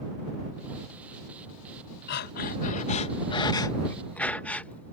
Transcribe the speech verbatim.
(no speech)